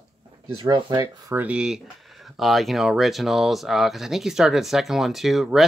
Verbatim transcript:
just real quick for the, uh, you know, originals, because uh, I think he started the second one too. Rest